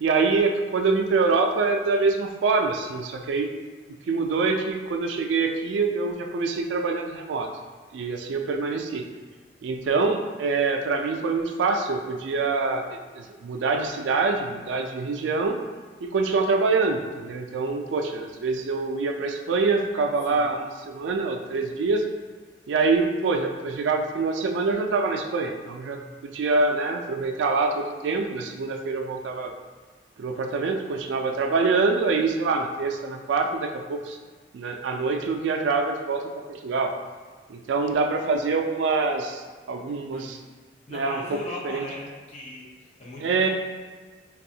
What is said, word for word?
E aí, quando eu vim para a Europa, é da mesma forma, assim, só que aí o que mudou é que quando eu cheguei aqui, eu já comecei trabalhando remoto, e assim eu permaneci. Então, é, para mim foi muito fácil, eu podia mudar de cidade, mudar de região e continuar trabalhando, entendeu? Então, poxa, às vezes eu ia para a Espanha, ficava lá uma semana ou três dias, e aí, poxa, eu chegava no final de semana eu já estava na Espanha, então eu já podia, né, aproveitar lá todo o tempo. Na segunda-feira eu voltava para o apartamento, continuava trabalhando, aí, sei lá, na terça, na quarta, daqui a pouco, na, à noite eu viajava de volta para Portugal. Então dá para fazer algumas, algumas, né, um pouco diferente. É,